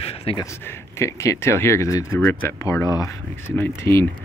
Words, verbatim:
I think it's can't, can't tell here because they ripped that part off. You can see nineteen